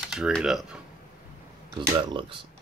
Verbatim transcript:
straight up, because that looks